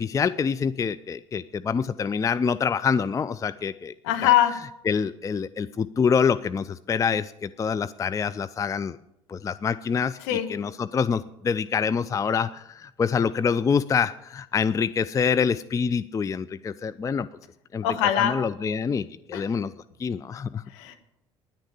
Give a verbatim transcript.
artificial que dicen que, que, que vamos a terminar no trabajando, ¿no? O sea, que, que, que el, el, el futuro lo que nos espera es que todas las tareas las hagan pues las máquinas sí. y que nosotros nos dedicaremos ahora pues a lo que nos gusta, a enriquecer el espíritu y enriquecer, bueno, pues enriquezcámoslos bien y, y quedémonos aquí, ¿no?